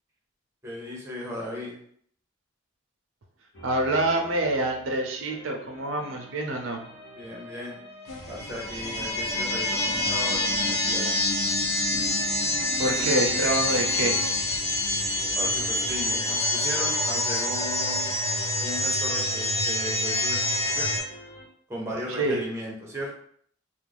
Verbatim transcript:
¿Qué dice, viejo David? Háblame, Andresito, ¿cómo vamos? ¿Bien o no? Bien, bien. Parce, aquí, aquí estoy realizando con un trabajo de la universidad. ¿Por qué? ¿El trabajo de qué? Parce, pues pille, nos pusieron a hacer un, un gestor de, de proyectos de construcción con varios Sí, requerimientos, ¿cierto?